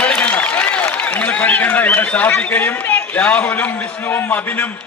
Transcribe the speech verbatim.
നിങ്ങൾ പഠിക്കേണ്ട. ഇവിടെ ഷാഫിക്കയും രാഹുലും വിഷ്ണുവും അബിനും